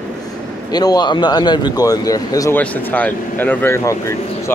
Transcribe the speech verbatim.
You know what? I'm not. I'm not even going there. It's a waste of time, and I'm very hungry. So